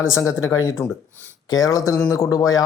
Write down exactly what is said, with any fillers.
സംഘത്തിന് കഴിഞ്ഞിട്ടുണ്ട്. കേരളത്തിൽ നിന്ന് കൊണ്ടുപോയ